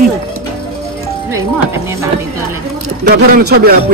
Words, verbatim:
Rồi mở cái này vào để giờ này. Đó thôi nó cho bia